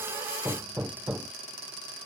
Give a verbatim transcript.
(no speech)